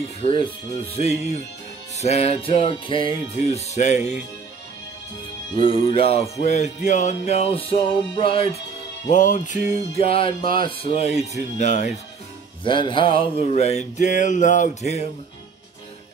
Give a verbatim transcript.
Christmas Eve, Santa came to say, Rudolph, with your nose so bright, won't you guide my sleigh tonight? Then how the reindeer loved him